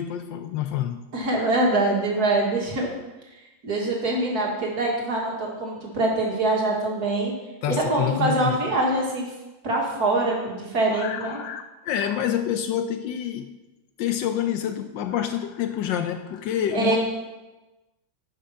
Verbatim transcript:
pode continuar falando. É verdade, vai, deixa eu, deixa eu terminar, porque daí tu vai anotando como tu pretende viajar também. Tá E é bom tu certo. fazer uma viagem assim pra fora, diferente, né? É, mas a pessoa tem que ter se organizado há bastante tempo já, né? Porque uma, É,